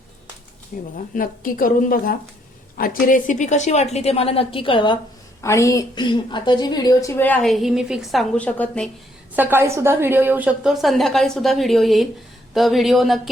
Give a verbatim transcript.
हे बघा, नक्की करून बघा. आजची रेसिपी कशी वाटली ते मला नक्की कळवा. आणि आता जी व्हिडिओची वेळ आहे ही मी फिक्स सांगू शकत नाही. सकाळी सुद्धा व्हिडिओ येऊ शकतो, संध्याकाळी सुद्धा व्हिडिओ येईल. तर व्हिडिओ नक्की